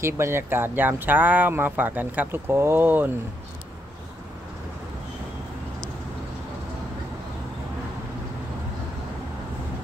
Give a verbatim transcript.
คลิปบรรยากาศยามเช้ามาฝากกันครับทุกคน